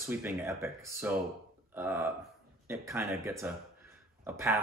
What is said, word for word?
sweeping epic. So uh, it kind of gets a, a pass